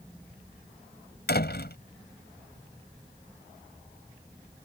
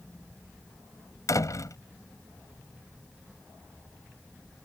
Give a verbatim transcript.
(no speech)